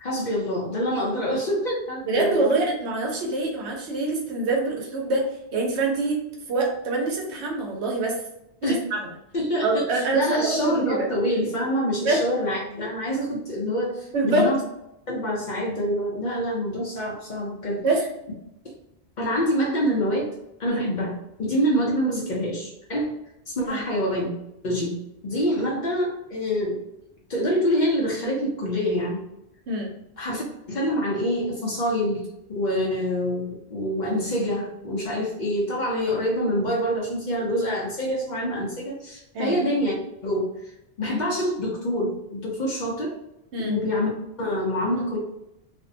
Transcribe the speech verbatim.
حسبي الله، ده اللي انا اقدر اقوله. بجد والله ما اعرفش ليه، ما اعرفش ليه الاستنزاف بالاسلوب ده. يعني انت فعلا تيجي في وقت، طب انا نفسي استحمى والله، بس نفسي استحمى. أو انا أنا لا ساعات الشغل بفكر اللي هو كده. الطويل، فاهمه؟ مش بجد. الشغل العادي، لا انا عايزه اخد اللي هو بالظبط. بنام اربع ساعات ده اللي هو- لا لا الموضوع صعب صعب بجد. بس انا عندي ماده من المواد انا بحبها، ودي من المواد اللي ما بذاكرهاش، حلو؟ اسمها حيوانولوجي. دي ماده آه، تقدري تقولي هي اللي دخلتني الكليه يعني. مم. هتتكلم عن ايه؟ فصائل و... وانسجه ومش عارف ايه. طبعا هي قريبه من الباي برضه عشان فيها جزء انسجه اسمه علم انسجه. فهي ايوه. دنيا يعني جوه. بحبها عشان الدكتور الدكتور شاطر مم. وبيعمل معامله كويسه.